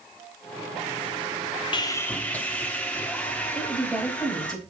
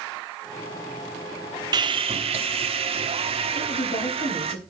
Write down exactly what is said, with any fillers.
It would be better for me to